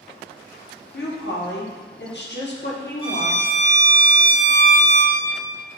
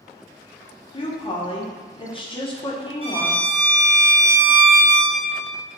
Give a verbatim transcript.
You, Polly, it's just what he wants.